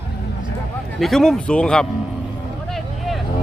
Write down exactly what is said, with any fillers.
นี่คือมุมสูงครับ